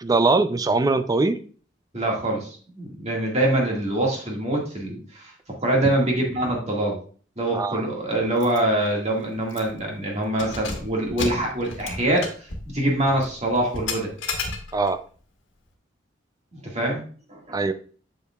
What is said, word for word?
ضلال مش عمر طويل. لا خالص، لأن دايما الوصف الموت في ال- في القرآن دايما بيجي بمعنى الضلال، اللي هو اه. كل اللي هو لو- إن هم إن هم مثلا وال- والح- والإحياء بتيجي بمعنى الصلاح والهدى. اه. أنت فاهم؟ ايوه.